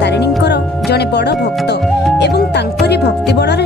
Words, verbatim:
ତାରିଣୀଙ୍କର ଜଣେ ବଡ଼ ଭକ୍ତ ଏବଂ ତାଙ୍କରି ଭକ୍ତି ବଳରେ